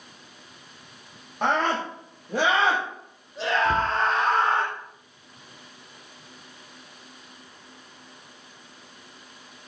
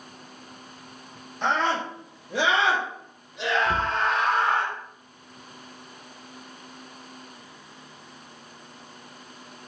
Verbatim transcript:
Ah! Ah!